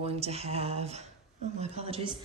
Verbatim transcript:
Going to have, oh my apologies,